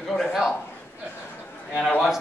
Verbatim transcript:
go to hell. And I watched